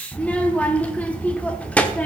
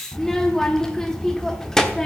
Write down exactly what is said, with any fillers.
No one, because Peacock